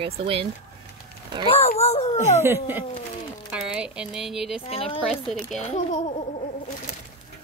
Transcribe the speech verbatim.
Goes the wind. All right. Whoa, whoa, whoa. All right, and then you're just gonna press it again.